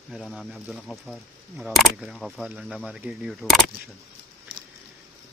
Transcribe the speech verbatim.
मेरा नाम है अब्दुल गफ्फार और आप देख रहे हैं Gaffar Landa market YouTube official.